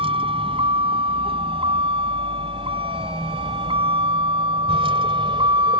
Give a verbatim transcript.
(no speech)